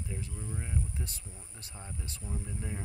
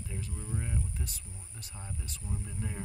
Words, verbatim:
There's where we're at with this one, this hive that swarmed in there.